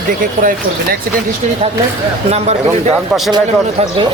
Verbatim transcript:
দেখে ক্রয় করবেন। অ্যাক্সিডেন্ট হিস্টরি থাকলে নাম্বার ডান পাশে লাইট থাকবে।